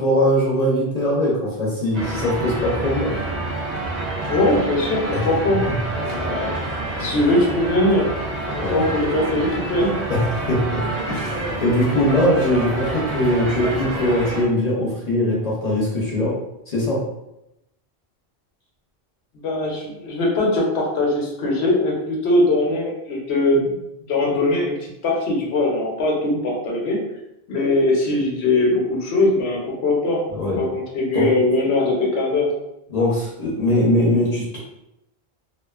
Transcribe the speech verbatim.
Pour un jour m'inviter avec, enfin si, si ça te pose pas de problème. Ouais, bien sûr, pourquoi pas. Si tu veux, tu peux venir. Attends, on est assez occupé. Et du coup, là, j'ai compris que tu écoutes, tu aimes bien offrir et partager ce que tu as. C'est ça. Ben, je, je vais pas dire partager ce que j'ai, mais plutôt donner, de, d'en donner une petite partie, tu vois, genre pas tout partager. Mais si j'ai beaucoup de choses, ben pourquoi pas? Ouais. Pourquoi pas contribuer Donc, au bonheur de quelqu'un d'autre? donc, mais, mais, mais tu